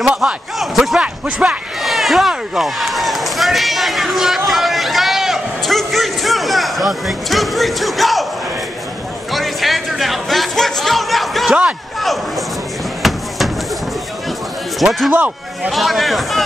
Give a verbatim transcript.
Him up high. Push back, push back. There we go. thirty seconds left, Cody. Go. Two, three, two. Two, three, two. Go. Cody's hands are down. Back. Switch. Go now. Go. John. Go. One too low.